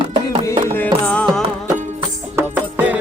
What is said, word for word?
(no speech)